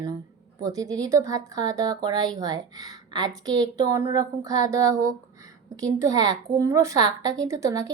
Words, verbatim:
প্রতিদিনই তো ভাত খাওয়া দাওয়া করাই হয়, আজকে একটু অন্যরকম খাওয়া দাওয়া হোক। কিন্তু হ্যাঁ, কুমড়ো শাকটা কিন্তু তোমাকে